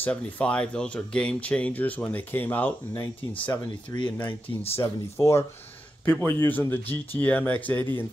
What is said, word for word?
seventy-five. Those are game changers when they came out in nineteen seventy-three and nineteen seventy-four. People were using the G T M X eighty and